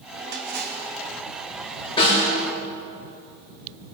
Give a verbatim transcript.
(no speech)